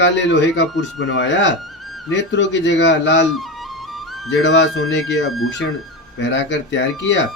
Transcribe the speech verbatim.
काले लोहे का पुरुष बनवाया, नेत्रों की जगह लाल जड़वा सोने के आभूषण पहराकर तैयार किया।